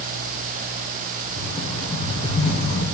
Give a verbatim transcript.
(no speech)